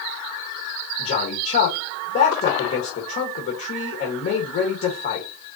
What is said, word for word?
Johnny Chuck backed up against the trunk of a tree and made ready to fight.